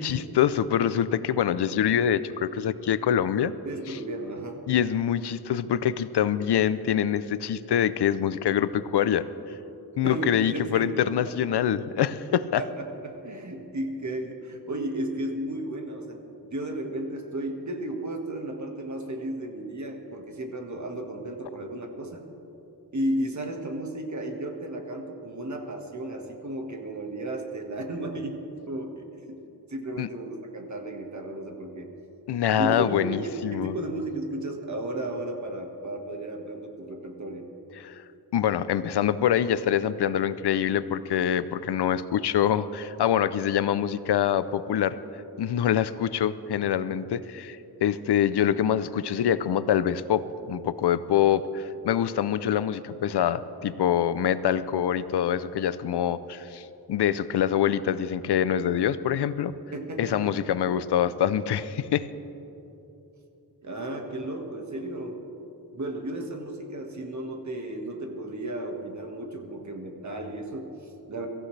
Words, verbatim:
chistoso, pues resulta que, bueno, Jessy Uribe, de hecho, creo que es aquí de Colombia, Es colombiano, ajá. y es muy chistoso porque aquí también tienen este chiste de que es música agropecuaria. No creí que fuera ¿En serio? internacional. Y que, oye, es que es muy buena, o sea, yo de repente estoy, ya te digo, puedo estar en la parte más feliz de mi día, porque siempre ando, ando contento por alguna cosa, y, y sale esta música y yo te la canto con una pasión, así como que me doliera hasta el alma, y como que simplemente me N- gusta cantarla y gritarla, no sé por qué. ¿Tú, Nada, cómo, qué tipo buenísimo. de música escuchas ahora, ahora para, para poder ir ampliando tu repertorio? Bueno, empezando por ahí ya estarías ampliando lo increíble porque, porque no escucho, ah, bueno, aquí se llama música popular, no la escucho generalmente. Este, yo lo que más escucho sería como tal vez pop, un poco de pop. Me gusta mucho la música pesada, tipo metalcore y todo eso, que ya es como de eso que las abuelitas dicen que no es de Dios, por ejemplo. Esa música me gusta bastante. Ah, qué loco, en serio. Bueno, yo de esa música sí no, no te, no te podría opinar mucho, como que metal y eso. La